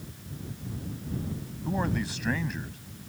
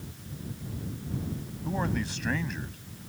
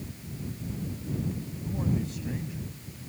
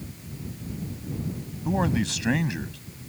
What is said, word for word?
Who are these strangers?